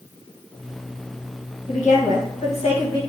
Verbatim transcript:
To begin with, for the sake of being